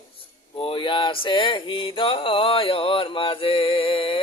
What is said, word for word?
বই আছে হৃদয়ৰ মাজে।